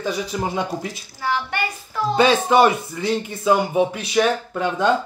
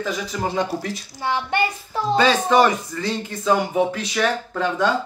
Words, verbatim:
Te rzeczy można kupić? Na Bestoś! Bestoś! Linki są w opisie, prawda?